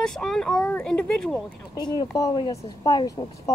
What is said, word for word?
us on our individual account. Speaking of following us, as Fire Smokes